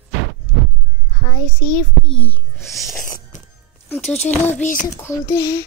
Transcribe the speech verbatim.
High safety. तो चलो अभी इसे खोलते हैं।